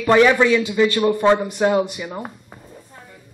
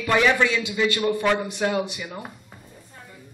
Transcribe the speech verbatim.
by every individual for themselves, you know.